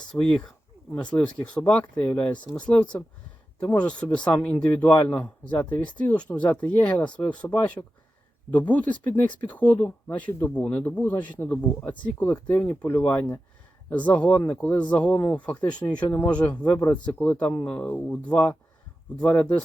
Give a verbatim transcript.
своїх мисливських собак, ти являєшся мисливцем, ти можеш собі сам індивідуально взяти відстрілочну, взяти єгера, своїх собачок, добути з-під них з підходу, значить добу, не добу, значить не добу. А ці колективні полювання, загонне, коли з загону фактично нічого не може вибратися, коли там у два, у два ряди